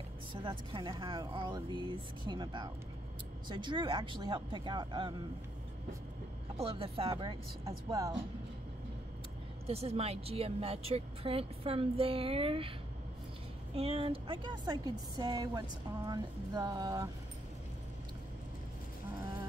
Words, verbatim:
So that's kind of how all of these came about. So Drew actually helped pick out um, a couple of the fabrics as well. This is my geometric print from there. And I guess I could say what's on the